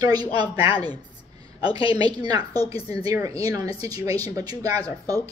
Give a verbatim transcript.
throw you off balance. Okay, make you not focus and zero in on the situation, but you guys are focused.